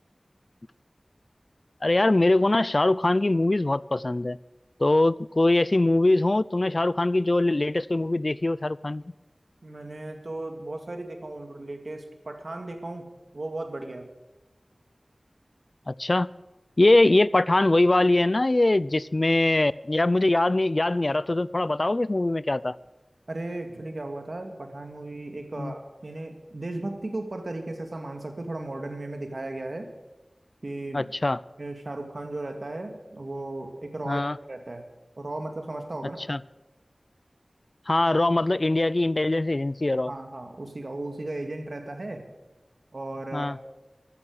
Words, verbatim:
अरे यार, मेरे को ना शाहरुख खान की मूवीज बहुत पसंद है। तो कोई ऐसी मूवीज हो तुमने शाहरुख खान की, जो लेटेस्ट कोई मूवी देखी हो शाहरुख खान की? मैंने तो बहुत सारी देखा हूँ। लेटेस्ट पठान देखा हूँ, वो बहुत बढ़िया है। अच्छा। ये ये पठान वही वाली है ना, ये जिसमें, यार मुझे याद नहीं याद नहीं आ रहा, तो तुम थोड़ा बताओगे इस मूवी में क्या था? अरे एक्चुअली क्या हुआ था, पठान मूवी एक हम्म। अ, यानी देशभक्ति के ऊपर तरीके से ऐसा मान सकते हो, थोड़ा मॉडर्न वे में दिखाया गया है अच्छा। कि शाहरुख खान जो रहता है वो एक रॉ हाँ। रहता है। रॉ मतलब समझता होगा ना। अच्छा। हाँ, रॉ मतलब इंडिया की इंटेलिजेंस एजेंसी है रॉ। हाँ हाँ, उसी का वो उसी का एजेंट रहता है। और हाँ।